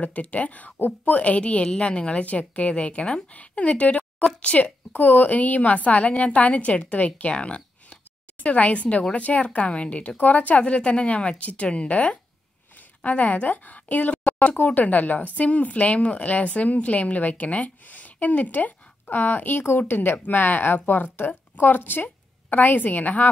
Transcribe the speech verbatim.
കൊടുത്തിട്ട് ഉപ്പ് അരി എല്ലാം നിങ്ങൾ ചെക്ക് ചെയ്തേക്കണം. എന്നിട്ട് ഒരു കുറച്ച് ഈ മസാല ഞാൻ തനിച്ചെടുത്ത് വെക്കുകയാണ് റൈസിൻ്റെ കൂടെ ചേർക്കാൻ വേണ്ടിയിട്ട്. കുറച്ച് അതിൽ തന്നെ ഞാൻ വച്ചിട്ടുണ്ട്. അതായത് ഇതിൽ കുറച്ച് കൂട്ടുണ്ടല്ലോ, സിം ഫ്ലെയിം സിം ഫ്ലെയിമിൽ വയ്ക്കണേ. എന്നിട്ട് ഈ കൂട്ടിൻ്റെ പുറത്ത് കുറച്ച് റൈസ് ഇങ്ങനെ ഹാഫ്